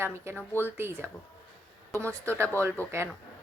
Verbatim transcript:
আমি কেন বলতেই যাব, সমস্তটা বলবো কেন?